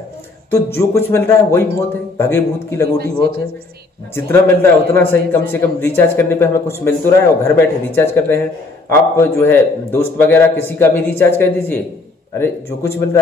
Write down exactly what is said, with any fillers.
तो जो कुछ मिल रहा है वही बहुत है, भागे भूत की लंगोटी बहुत है। जितना मिल रहा है उतना सही, कम से कम रिचार्ज करने पे हमें कुछ मिल तो रहा है और घर बैठे रिचार्ज कर रहे हैं। आप जो है दोस्त वगैरह किसी का भी रिचार्ज कर दीजिए, अरे जो कुछ मिल रहा है